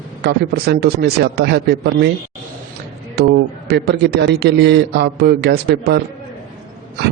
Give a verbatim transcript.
काफ़ी परसेंट उसमें से आता है पेपर में। तो पेपर की तैयारी के लिए आप गैस पेपर